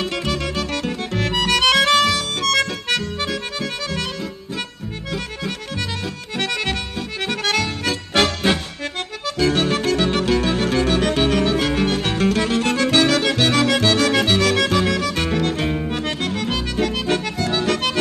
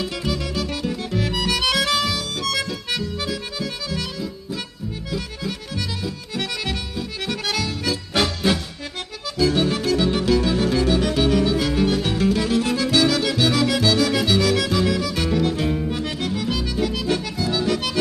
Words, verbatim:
(no speech)